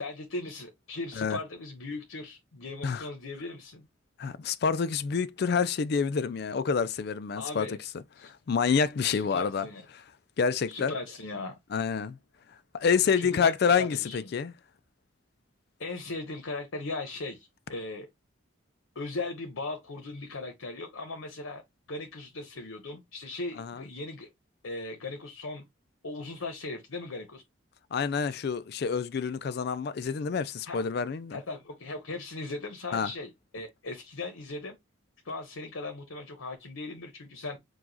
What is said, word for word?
Sence temiz. Film Evet. Spartacus büyüktür. Game of Thrones diyebilir misin? Spartaküs büyüktür her şey diyebilirim ya. O kadar severim ben Abi Spartaküs'ü. Manyak bir şey bu süpersin arada. ya. Gerçekten. Süpersin ya. Aynen. En sevdiğin Çünkü karakter hangisi kardeşim. peki? En sevdiğim karakter ya şey. e, özel bir bağ kurduğum bir karakter yok. Ama mesela Ganeku'yu da seviyordum. İşte şey Aha. yeni e, Ganekus son o uzun saçlı herifti değil mi Ganekus? Aynen aynen şu şey özgürlüğünü kazanan var. İzledin değil mi hepsini? Ha. Spoiler vermeyeyim de. Zaten o- he- hepsini izledim. Sadece Ha. şey e, eskiden izledim. Şu an senin kadar muhtemelen çok hakim değilimdir. Çünkü sen